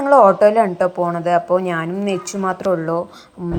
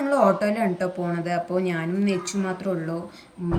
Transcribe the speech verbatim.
ഞങ്ങൾ ഓട്ടോയിലാണ് കേട്ടോ പോണത്. അപ്പോൾ ഞാനും നെച്ചു മാത്രമേ ഉള്ളൂ.